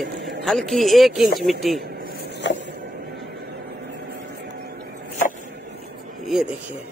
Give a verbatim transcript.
हल्की एक इंच मिट्टी, ये देखिए।